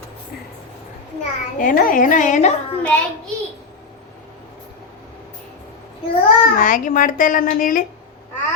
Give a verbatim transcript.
ಏನೋ ಏನೋ ಏನೋ ಮ್ಯಾಗಿ ಮ್ಯಾಗಿ ಮಾಡ್ತಾ ಇಲ್ಲ ನಾನು ಹೇಳಿ